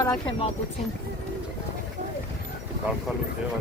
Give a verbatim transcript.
merak etme ablacığım.